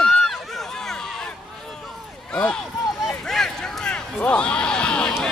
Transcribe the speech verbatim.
Oh.